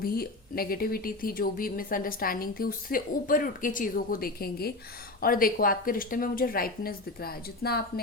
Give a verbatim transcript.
भी नेगेटिविटी थी, जो भी मिसअंडरस्टैंडिंग थी, उससे ऊपर उठ के चीज़ों को देखेंगे। और देखो आपके रिश्ते में मुझे राइटनेस दिख रहा है, जितना आपने